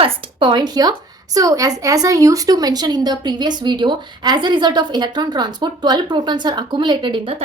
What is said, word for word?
first point here. So as, as I used to mention in the previous video, as a result of electron transport, twelve protons are accumulated in the